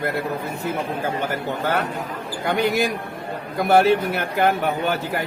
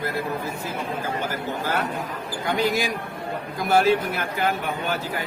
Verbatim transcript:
Dari provinsi maupun kabupaten kota, kami ingin kembali mengingatkan bahwa jika